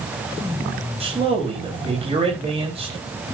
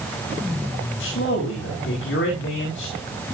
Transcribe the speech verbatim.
Slowly, though. You're advanced.